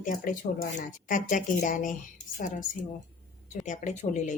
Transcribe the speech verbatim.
તે આપણે છોલવાના છે કાચા કેળાને સરસ એવો જો તે આપણે છોલી લઈશું.